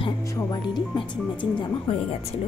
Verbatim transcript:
হ্যাঁ, সবারই matching matching জামা হয়ে গেছিলো।